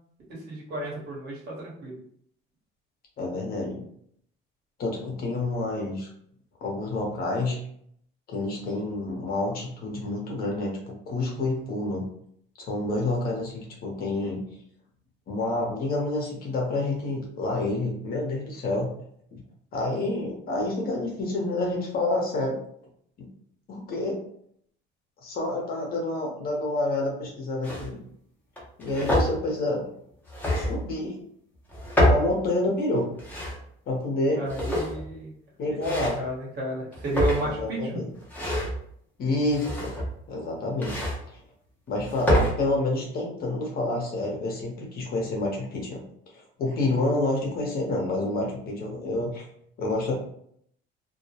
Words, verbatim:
esses de quarenta por noite tá tranquilo. É verdade. Tanto que tem umas, alguns locais que eles têm uma altitude muito grande, né? Tipo Cusco e Puno. São dois locais assim que, tipo, tem uma, digamos assim, que dá pra gente lá ele. Meu Deus do céu. Aí, aí fica difícil da gente falar sério, porque só eu tava dando uma, dando uma olhada, pesquisando aqui, e aí você precisa subir a montanha do Peru pra poder Aí é chegar lá. complicado, né, cara? Seria o Machu Picchu? Exatamente. Isso, exatamente. Mas fa- pelo menos tentando falar sério, eu sempre quis conhecer Machu Picchu. O Peru eu não gosto de conhecer, não, mas o Machu Picchu eu, eu gosto.